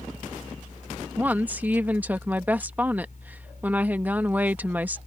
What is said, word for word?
Once he even took my best bonnet when I had gone away to my